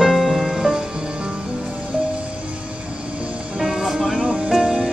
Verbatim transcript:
(no speech)